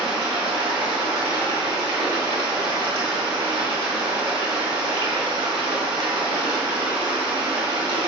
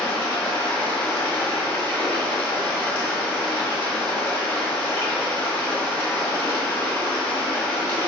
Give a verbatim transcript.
(no speech)